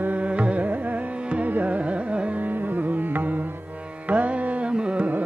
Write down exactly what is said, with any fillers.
(no speech)